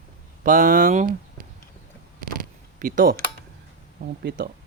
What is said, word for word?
Pang pito. Pang pito.